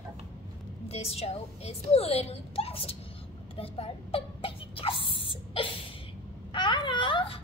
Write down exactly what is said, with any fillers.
This show is literally the best. The best part. Yes!